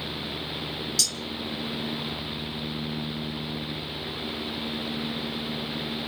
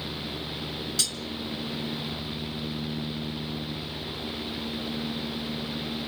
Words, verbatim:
(no speech)